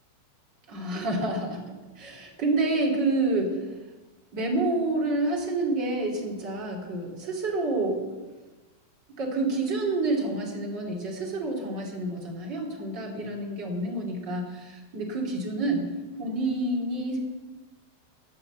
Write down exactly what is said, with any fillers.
근데 그 메모를 하시는 게 진짜 그 스스로 그러니까 그 기준을 정하시는 건 이제 스스로 정하시는 거잖아요. 정답이라는 게 없는 거니까. 근데 그 기준은 본인이